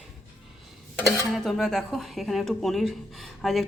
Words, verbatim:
এখানে তোমরা দেখো এখানে একটু পনির আজ